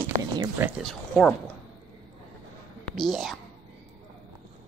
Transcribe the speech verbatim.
Man, your breath is horrible. Yeah.